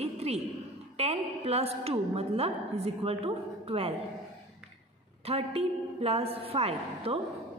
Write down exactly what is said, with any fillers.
Three. Ten plus two मतलब is equal to twelve. Thirty plus five तो